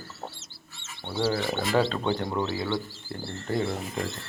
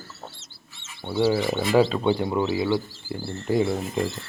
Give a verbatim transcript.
முதல் ரெண்டாவது ட்ரிப் வச்சேன் ப்ரோ, ஒரு எழுபத்தி அஞ்சு மீட்டர் எழுபது மீட்டர் வச்சேன்.